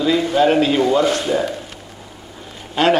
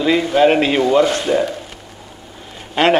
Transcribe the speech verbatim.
wherein he works there. And